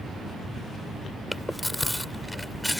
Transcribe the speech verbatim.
(no speech)